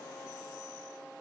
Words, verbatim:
(no speech)